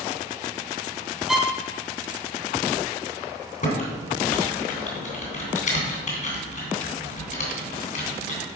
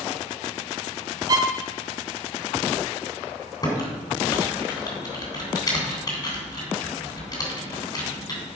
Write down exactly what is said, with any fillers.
(no speech)